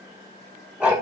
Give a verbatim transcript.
(no speech)